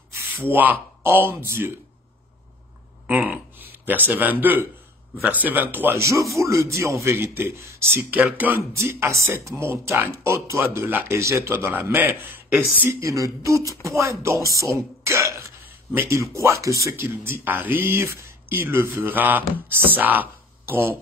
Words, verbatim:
foi en Dieu. Hum. Verset vingt-deux, verset vingt-trois, je vous le dis en vérité, si quelqu'un dit à cette montagne, ôte-toi de là et jette-toi dans la mer, et s'il ne doute point dans son cœur, mais il croit que ce qu'il dit arrive, il le verra s'accomplir.